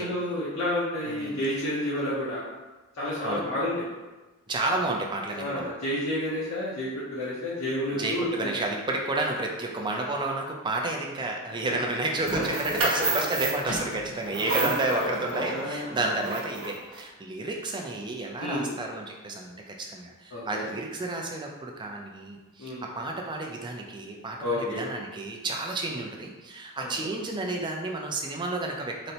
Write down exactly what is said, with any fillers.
అసలు ఎట్లా ఉంటాయి? ఈ 'జై చిరంజీవలో' గూడా చాలా సాంగ్ అవును. బాగుంది. చాలా బావుంటాయి పాటలన్నీ ఆ! కూడాను. 'జై జై గణేష జై కొట్టు గణేష జై జై కొట్టు కొట్టు గణేష్ అది ఇప్పటికి కూడాను ప్రతి ఒక్క మండపంలోను పాటే అదింకా ఏదైనా వినాయక చవితి వచ్చిందంటే ఫస్ట్ ఫస్ట్ అదే పాటొస్తది ఖచ్చితంగా. ఏకదంతాయ వక్రతుండాయ ఆ! దాని తర్వాత ఇదే. లిరిక్స్ అనేయి ఎలా హ్మ్. రాస్తారు అని చెప్పేసనంటే ఖచ్చితంగా అది ఓకే. లిరిక్స్ రాసేటప్పుడు కానీ, ఆ హ్మ్. పాట పాడే విధానికి, పాట పాడే ఓకే. విధానానికి చాలా చేంజ్ ఉంటది. ఆ ఓకే. చేంజ్ అనే దాన్ని మనం సినిమాలో గనక వ్యక్త